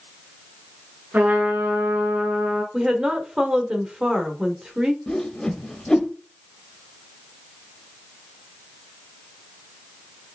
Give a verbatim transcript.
We had not followed them far when three...